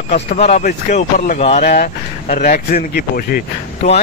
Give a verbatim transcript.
Customer अब इसके ऊपर लगा रहा है रेक्सिन की पोशी। तो